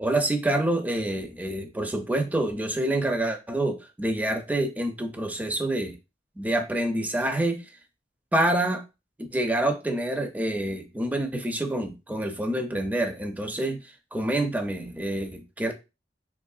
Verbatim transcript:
Hola, sí, Carlos. Eh, eh, por supuesto, yo soy el encargado de guiarte en tu proceso de, de aprendizaje para llegar a obtener eh, un beneficio con, con el Fondo de Emprender. Entonces, coméntame, eh, ¿qué